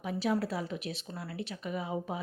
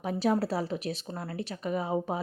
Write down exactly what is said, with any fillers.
పంచామృతాలతో చేసుకున్నానండి. చక్కగా ఆవు పాలు